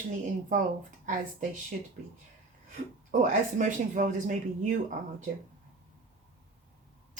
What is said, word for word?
involved as they should be, or as emotionally involved as maybe you are, Jim.